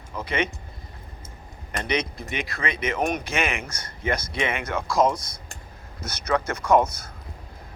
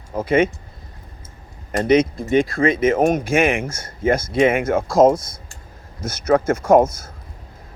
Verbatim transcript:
okay? And they, they create their own gangs, yes, gangs or cults, destructive cults,